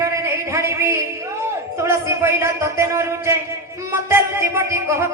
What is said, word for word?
तुलसी बैला तते न रुचे मते जीवटी कह